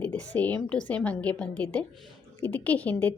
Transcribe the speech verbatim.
ಇದೆ same to same ಹಾಗೆ ಬಂದಿದೆ. ಇದಕ್ಕೆ ಹಿಂದೆ